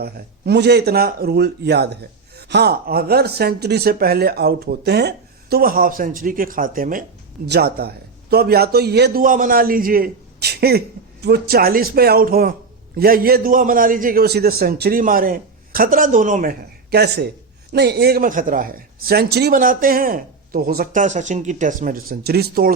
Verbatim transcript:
है, मुझे इतना रूल याद है। हाँ, अगर सेंचुरी से पहले आउट होते हैं तो वह हाफ सेंचुरी के खाते में जाता है। तो अब या तो ये दुआ मना लीजिए कि वो चालीस पे आउट हो, या ये दुआ मना लीजिए कि वो सीधे सेंचुरी मारें। खतरा दोनों में है। कैसे? नहीं, एक में खतरा है, सेंचुरी बनाते हैं तो हो सकता है सचिन की टेस्ट में सेंचुरी तोड़